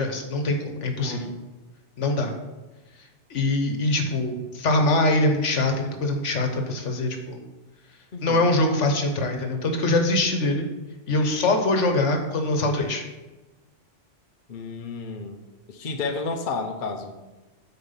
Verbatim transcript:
Não tem como, é impossível. Uhum. Não dá. E, e, tipo, farmar ele é muito chato, tem muita coisa muito chata pra se fazer, tipo... Não é um jogo fácil de entrar, entendeu? Tanto que eu já desisti dele, e eu só vou jogar quando lançar o três. Hum, que deve lançar, no caso.